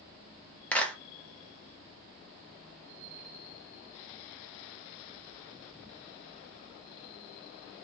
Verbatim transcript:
(no speech)